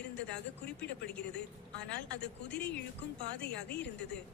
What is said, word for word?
இருந்ததாக குறிப்பிடப்படுகிறது, ஆனால் அது குதிரை இழுக்கும் பாதையாக இருந்தது.